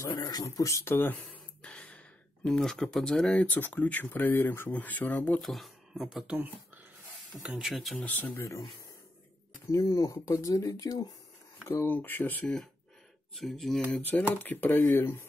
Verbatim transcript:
Заряжено. Пусть тогда немножко подзаряется, включим, проверим, чтобы все работало, а потом окончательно соберем. Немного подзарядил колонку, сейчас я соединяю от зарядки, проверим.